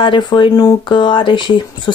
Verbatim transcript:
Are foi nucă, are și